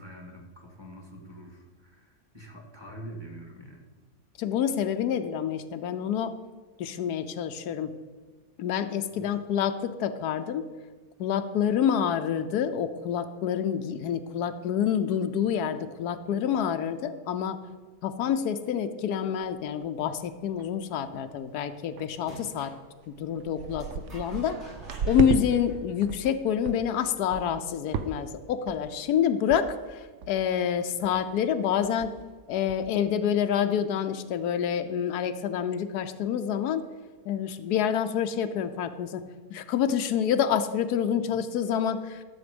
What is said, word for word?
dayanırım, kafam nasıl durur, hiç ha- tahayyül edemiyorum yani. İşte bunun sebebi nedir ama işte ben onu düşünmeye çalışıyorum. Ben eskiden kulaklık takardım. Kulaklarım ağrırdı. O kulakların hani kulaklığın durduğu yerde kulaklarım ağrırdı ama kafam sesten etkilenmezdi. Yani bu bahsettiğim uzun saatler tabii belki beş altı saat dururdu o kulaklık kulağımda. O müziğin yüksek volümü beni asla rahatsız etmezdi. O kadar. Şimdi bırak e, saatleri bazen e, evde böyle radyodan işte böyle Alexa'dan müzik açtığımız zaman bir yerden sonra şey yapıyorum farkındaysan. Kapatın şunu ya da aspiratör uzun çalıştığı zaman